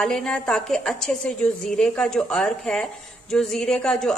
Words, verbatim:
लेना है ताकि अच्छे से जो जीरे का जो अर्क है, जो जीरे का जो